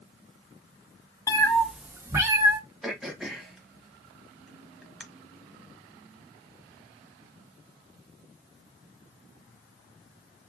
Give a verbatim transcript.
(no speech)